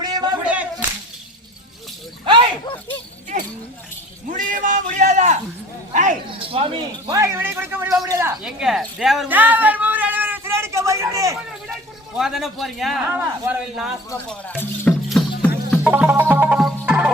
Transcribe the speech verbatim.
முடியுமா முடியாதா? சுவாமி வாய் விடை கொடுக்க முடியுமா முடியாதா? எங்க தேவர் சிறடிக்க போயிட்டு போதானே போறீங்க, போற வழி நாசமா போகடா.